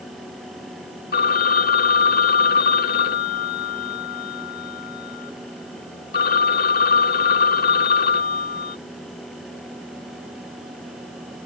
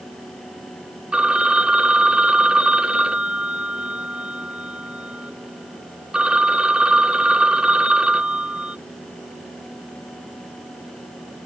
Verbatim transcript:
(no speech)